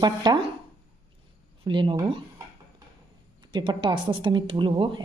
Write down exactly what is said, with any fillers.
পেপারটা ফুলে নেব। পেপারটা আস্তে আস্তে আমি তুলবো।